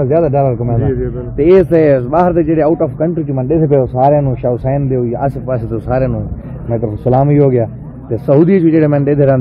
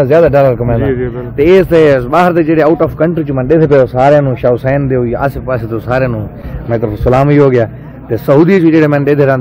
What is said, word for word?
ज्यादा डॉलर कमांदा ते इस ते बाहर दे जेडे आउट ऑफ कंट्री च मंडे थे पे सारे नु शाह हुसैन दे आसे पासे तो सारे नु मैं तो सलाम ही हो गया ते सऊदी च जेडे मंडे दे